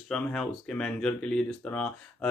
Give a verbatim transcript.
system है उसके manager के लिए जिस तरह